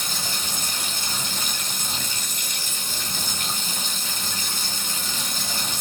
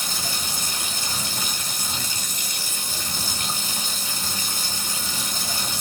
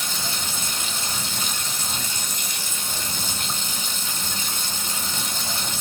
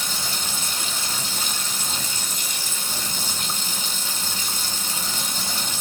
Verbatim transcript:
(no speech)